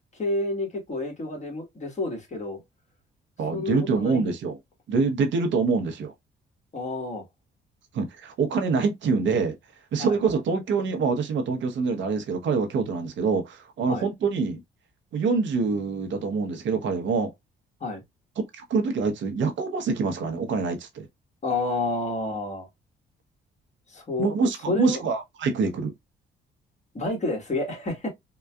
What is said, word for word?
経営に結構影響が出も出そうですけど、そんな出ると思うんですよ。で、出てると思うんですよ。ああ。お金ないっていうんで、それこそ東京に、まあ私今東京住んでるんであれですけど、彼は京都なんですけど、あのはい。本当によんじゅうだと思うんですけど、彼も、はい。東京来るときあいつ夜行バスで来ますからね、お金ないっつって。ああ。も、もそう、しくは、それをもしくはバイクで来る。バイクですげえ。